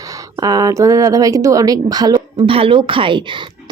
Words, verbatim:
আর তোমাদের দাদাভাই কিন্তু অনেক ভালো ভালো খায়।